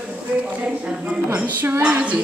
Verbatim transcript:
I'm sure it is.